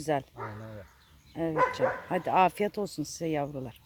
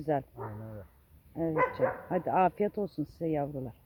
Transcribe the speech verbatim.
Güzel. Aynen öyle. Evet canım. Hadi afiyet olsun size yavrular.